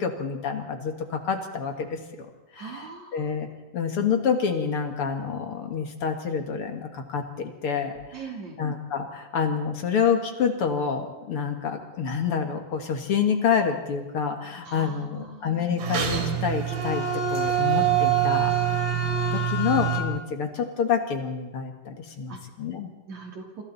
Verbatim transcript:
曲みたいのがずっとかかってたわけですよ。で、うん、その時になんかあの、ミスターチルドレンがかかっていて、ええ。なんかあの、それを聞くと、なんか、なんだろう、こう初心に帰るっていうか、あの、アメリカに行きたい行きたいってこう思っていた時の気持ちがちょっとだけ蘇ったりしまあ、すよね。なるほ